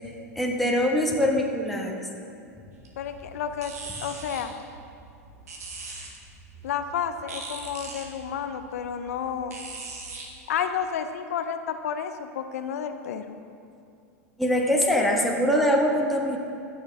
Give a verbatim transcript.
Enterobius vermicularis. Pero lo que, o sea, la fase es como del humano, pero no. Ay, no sé, es incorrecta por eso, porque no es del perro. ¿Y de qué será? ¿Seguro de agua contaminada?